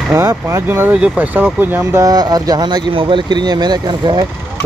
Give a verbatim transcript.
हाँ पाँच जुना जो पैसा बाको नाम दा और जहाना की मोबाइल किरिंग मेने कान खाए